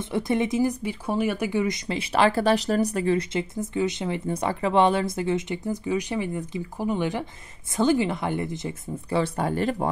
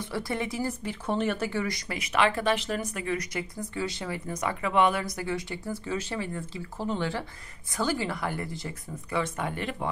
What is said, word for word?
ötelediğiniz bir konu ya da görüşme, işte arkadaşlarınızla görüşecektiniz, görüşemediniz, akrabalarınızla görüşecektiniz, görüşemediğiniz gibi konuları salı günü halledeceksiniz görselleri var.